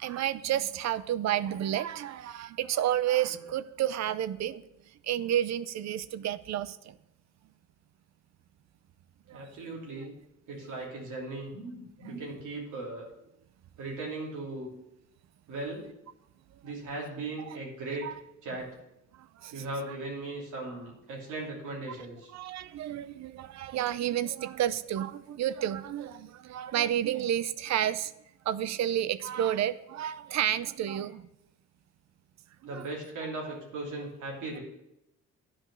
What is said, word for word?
I might just have to bite the bullet. It's always good to have a big, engaging series to get lost in. Absolutely. It's like a journey you can keep uh, returning to. Well, this has been a great chat. You have given me some excellent recommendations. Yeah, even stickers too. You too. My reading list has officially exploded thanks to you. The best kind of explosion, happy